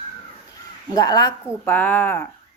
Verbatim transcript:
Nggak laku, Pak.